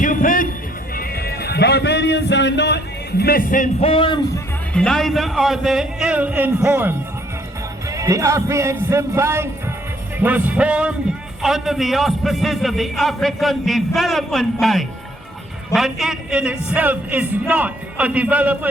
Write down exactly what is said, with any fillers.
stupid. Barbadians are not misinformed, neither are they ill-informed. The Afrexim Bank was formed under the auspices of the African Development Bank, but it in itself is not a development